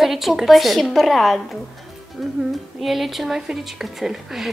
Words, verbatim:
fericit cățel. Pupă și bradul. Uh-huh. El e cel mai fericit cățel.